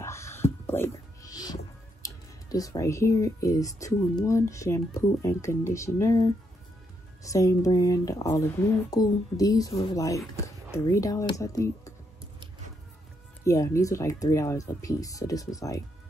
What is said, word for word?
like this right here is two in one shampoo and conditioner, same brand, Olive Miracle. These were like three dollars, I think. Yeah, these were like three dollars a piece, so this was like